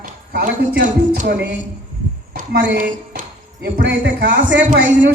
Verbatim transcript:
కాలకృత్యాలు తీర్చుకొని మరి ఎప్పుడైతే కాసేపు ఐదు నిమిషాలు